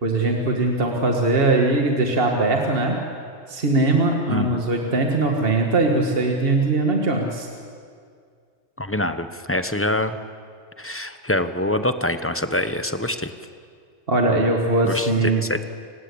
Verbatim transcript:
Pois a gente podia então fazer aí, deixar aberto, né? Cinema, Hum, anos oitenta e noventa, e você iria de Indiana Jones. combinado. Essa eu já, já vou adotar, então, essa daí. Essa eu gostei. Olha, eu vou Gostei dessa. assim.